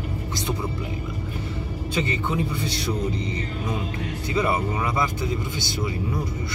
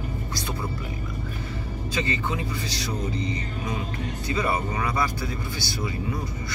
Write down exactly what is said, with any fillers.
questo problema, cioè che con i professori, non tutti, però con una parte dei professori non riusciamo